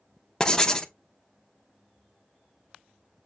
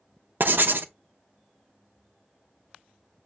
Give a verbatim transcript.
(no speech)